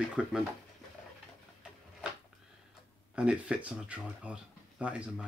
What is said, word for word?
equipment, and it fits on a tripod. That is amazing.